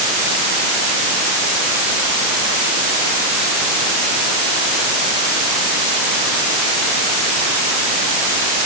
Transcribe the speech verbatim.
(no speech)